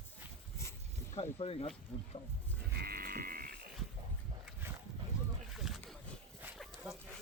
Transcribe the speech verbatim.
Kai verringert Wundbau.